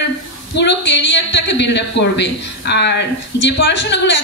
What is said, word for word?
পুরো ক্যারিয়ারটাকে build up করবে। আর যে পড়াশোনাগুলো